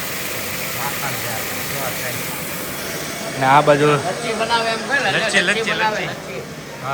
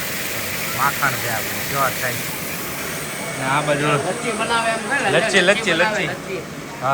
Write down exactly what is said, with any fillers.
માખણ છે જો થાય ને આ બાજુ લચ્છી લચ્છી લચ્છી